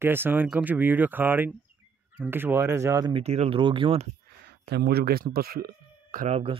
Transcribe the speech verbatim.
क्या सन कम वीडियो खाड़ी वनकस ज़्यादा मटीरियल द्रोग तम मूजूब गि खराब ग